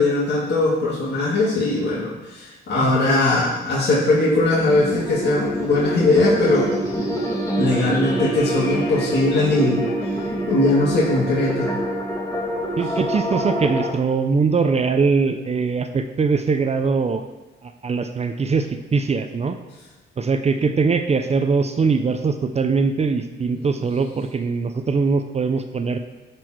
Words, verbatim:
Tienen tantos personajes y bueno, ahora hacer películas a veces que sean buenas ideas, pero legalmente que son imposibles y ya no se concretan. Es que chistoso que nuestro mundo real eh, afecte de ese grado a, a las franquicias ficticias, ¿no? O sea, que, que tenga que hacer dos universos totalmente distintos solo porque nosotros no nos podemos poner